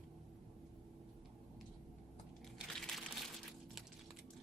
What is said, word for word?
(no speech)